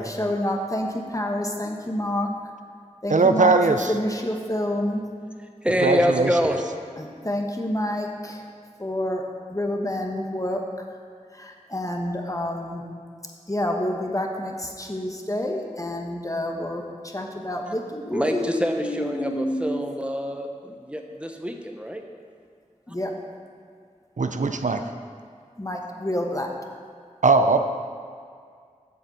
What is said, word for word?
Showing up. Thank you, Paris. Thank you, Mark. Thank Hello, you, Mark, Paris. For finish your film. Hey, how's it going? Thank you, Mike, for Riverbend work. And um, yeah, we'll be back next Tuesday, and uh, we'll chat about Vicky. Mike just had a showing of a film uh, yeah, this weekend, right? Yeah. Which which Mike? Mike Real Black. Oh.